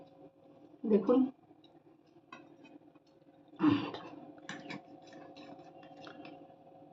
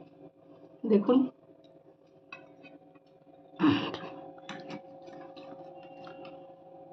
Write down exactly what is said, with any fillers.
দেখুন